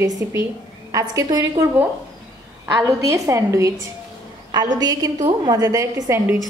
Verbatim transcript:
Recipe আজকে তৈরি করব আলু দিয়ে স্যান্ডউইচ। আলু দিয়ে কিন্তু মজাদার একটি স্যান্ডউইচ